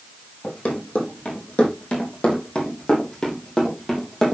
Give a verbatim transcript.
(no speech)